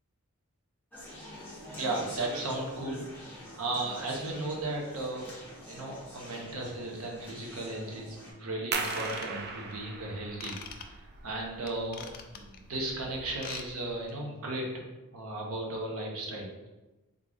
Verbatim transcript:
Yeah, that sounds cool. Uh, as we know that uh, you know mental health and physical health is really important to being uh, healthy, and uh, this connection is uh, you know great uh, about our lifestyle.